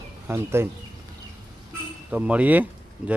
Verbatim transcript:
અંતે તો મળીએ.